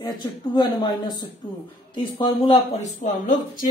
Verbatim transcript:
H two N minus two. तो इस formula पर इसको हम लोग